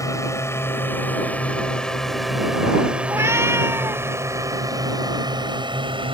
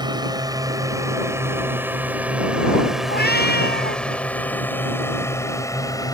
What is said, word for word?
(no speech)